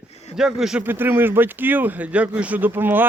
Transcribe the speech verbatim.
Дякую, що підтримуєш батьків, дякую, що допомагаєш.